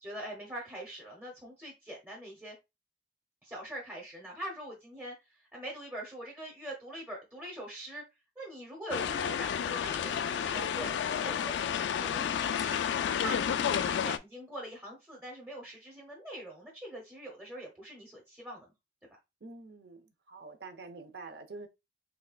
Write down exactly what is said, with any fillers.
觉得，哎，没法儿开始了。那从最简单的一些小事儿开始，哪怕说我今天，哎，没读一本儿书，我这个月读了一本儿读了一首诗，那你如果有仪式感，眼睛过了一行字，但是没有实质性的内容，那这个其实有的时候也不是你所期望的嘛，对吧？嗯，好，我大概明白了，就是